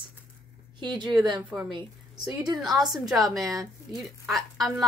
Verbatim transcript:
He drew them for me. So you did an awesome job, man. You, I, I'm not